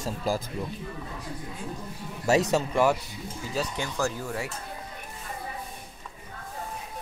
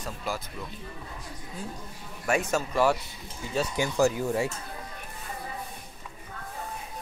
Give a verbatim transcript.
Some cloths, bro. Buy some cloths. We just came for you, right?